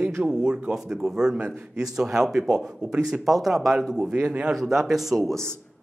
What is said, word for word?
major work of the government is to help people. O principal trabalho do governo é ajudar pessoas.